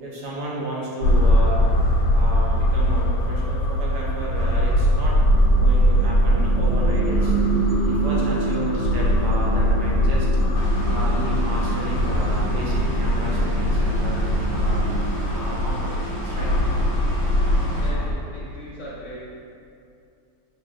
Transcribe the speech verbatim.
If someone wants to uh, uh, become a professional photographer, uh, it's not going to happen overnight. It's the first achievable step uh, that might just uh, be mastering uh, basic camera settings and uh, uh, compositions, right? Yeah, the tweets are great.